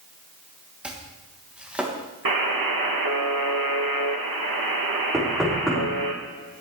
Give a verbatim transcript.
(no speech)